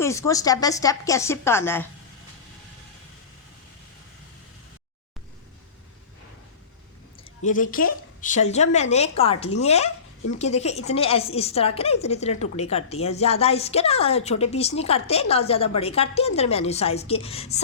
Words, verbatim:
तो इसको step by step कैसे पकाना है। ये देखिए शलजम मैंने काट लिए हैं, इनके देखिए इतने ऐसे इस तरह के ना इतने इतने टुकड़े करती हैं, ज़्यादा इसके ना छोटे पीस नहीं करते ना ज़्यादा बड़े करते हैं, अंदर मैंने साइज़ के।